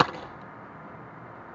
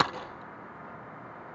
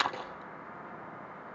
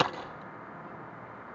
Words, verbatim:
(no speech)